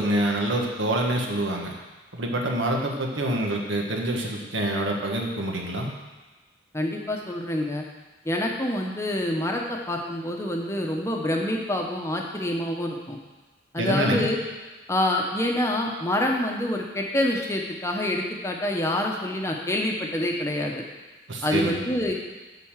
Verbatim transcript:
ந நல்ல ஒரு தோழனே சொல்லுவாங்க. அப்படிப்பட்ட மரத்த பத்தி உங்களுக்கு தெரிஞ்ச விஷயத்த பத்தி என்னோட பகிர்ந்துக்க முடியுங்களா? கண்டிப்பா சொல்றேங்க. எனக்கும் வந்து மரத்த பார்க்கும்போது வந்து ரொம்ப பிரமிப்பாவும், ஆச்சரியமாவும் இருக்கும். அதாவது எதனாலங்க? ஆ ஏன்னா, மரம் வந்து ஒரு கெட்ட விஷயத்துக்காக எடுத்துக்காட்டா யாரும் சொல்லி நான் கேள்விப்பட்டதே கிடையாது. ஓ! அது சரிங்க. வந்து